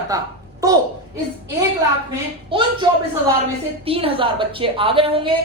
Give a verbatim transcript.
था। तो इस एक लाख में उन चौबीस हजार में से तीन हजार बच्चे आ गए होंगे